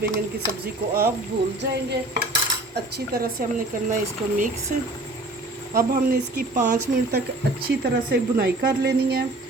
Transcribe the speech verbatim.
बैंगन की सब्ज़ी को आप भून जाएंगे। अच्छी तरह से हमने करना है इसको मिक्स। अब हमने इसकी पाँच मिनट तक अच्छी तरह से बुनाई कर लेनी है।